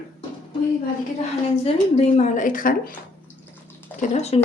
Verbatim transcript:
وبعد كده هننزل بمعلقه خل كده عشان